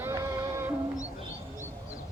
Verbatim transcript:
(no speech)